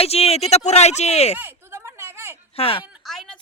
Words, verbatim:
तिथं पुरायची. तुझं म्हणणं आहे काय? हा.